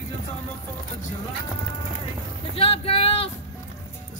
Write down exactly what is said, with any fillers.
Good job, girls.